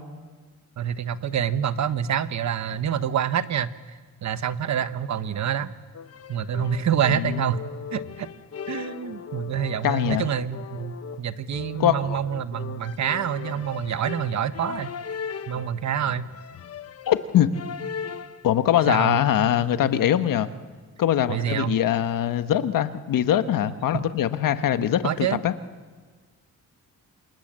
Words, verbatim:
Rồi thì tiền học tôi kỳ này cũng còn có mười sáu triệu, là nếu mà tôi qua hết nha là xong hết rồi đó, không còn gì nữa đó. Nhưng mà tôi không biết có qua hết hay không. Tôi hy vọng, nói chung là giờ tôi chỉ Có... mong mong là bằng bằng khá thôi, chứ không mong bằng giỏi, nó bằng giỏi khó rồi, mong bằng khá thôi. Ủa mà có bao giờ hả người ta bị ấy không nhờ? Có bao giờ mà bị, bị uh, rớt không ta? Bị rớt hả? Khóa luận tốt nghiệp hay hay là bị rớt thực tập á?